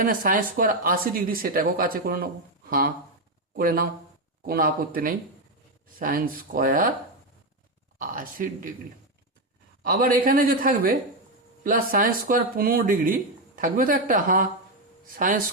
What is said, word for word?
এখানে sine square আশি degree সেটাকেও কাছে করে নেবো, হ্যাঁ করে নাও, কোনো আপত্তি নেই। সাইন স্কোয়ার আশি ডিগ্রি। আবার এখানে যে থাকবে প্লাস সাইন স্কোয়ার পনেরো ডিগ্রি থাকবে তো একটা, হ্যাঁ সাইন